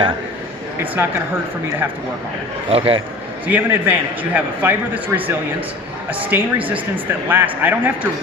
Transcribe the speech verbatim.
it's not going to hurt for me to have to work on it. Okay. So you have an advantage. You have a fiber that's resilient, a stain resistance that lasts. I don't have to